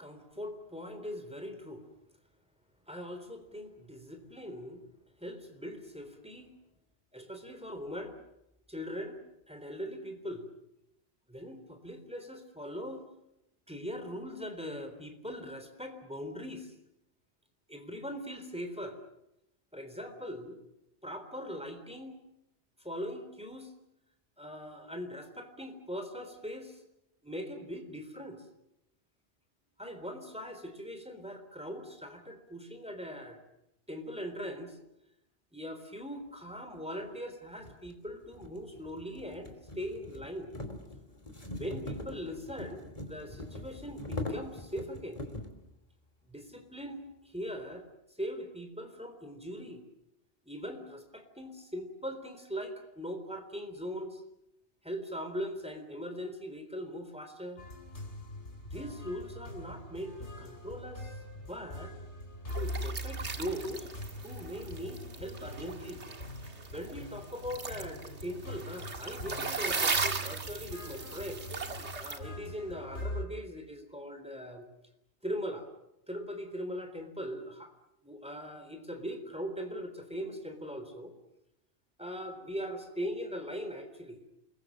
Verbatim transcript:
comfort point is very true. I also think discipline helps build safety, especially for women, children, and elderly people. When public places follow clear rules and uh, people respect boundaries, everyone feels safer. For example, proper lighting, following cues, uh, and respecting personal space make a big difference. I once saw a situation where crowds started pushing at a temple entrance. A few calm volunteers asked people to move slowly and stay in line. When people listen, the situation becomes safe again. Discipline here saved people from injury. Even respecting simple things like no parking zones helps ambulance and emergency vehicle move faster. These rules are not made to control us, but to protect those who may need help urgently. When we talk about the temple, uh, I visited a temple actually with my friend. Uh, it is in the Andhra Pradesh. It is called uh, Tirumala, Tirupati Tirumala Temple. Ha- Uh, it's a big crowd temple. It's a famous temple also. Uh, we are staying in the line actually.